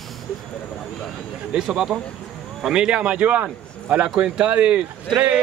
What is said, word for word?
¿Listo, papá? Familia, ¿me ayudan? A la cuenta de tres.